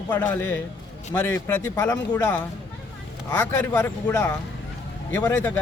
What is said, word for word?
పడాలి. మరి ప్రతి ఫలం కూడా ఆఖరి వరకు కూడా ఎవరైతే